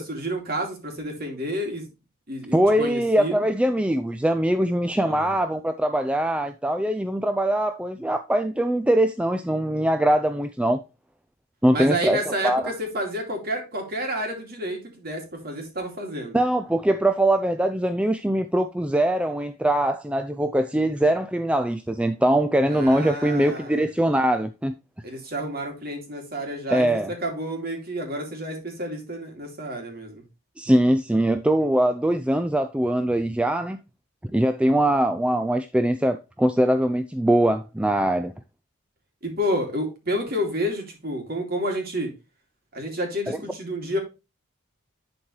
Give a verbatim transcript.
surgiram casos para você defender e, e Foi através de amigos. Amigos me chamavam para trabalhar e tal. E aí, vamos trabalhar? Pô, eu falei, rapaz, não tenho interesse não, isso não me agrada muito não. Não Mas aí nessa época para. Você fazia qualquer, qualquer área do direito que desse para fazer, você estava fazendo. Não, porque para falar a verdade, os amigos que me propuseram entrar assim, na advocacia, eles eram criminalistas. Então, querendo ou não, ah, já fui meio que direcionado. Eles te arrumaram clientes nessa área já é. E você acabou meio que... Agora você já é especialista nessa área mesmo. Sim, sim. Eu estou há dois anos atuando aí já, né? E já tenho uma, uma, uma experiência consideravelmente boa na área. E, pô, eu, pelo que eu vejo, tipo, como, como a gente, a gente já tinha discutido um dia